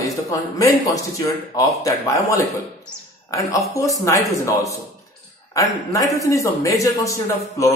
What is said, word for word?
is the con main constituent of that biomolecule, and of course nitrogen also. And nitrogen is the major constituent of chloroplast.